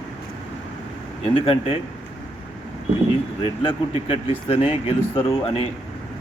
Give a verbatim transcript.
ఎందుకంటే ఈ రెడ్లకు టికెట్లు ఇస్తేనే గెలుస్తారు అనే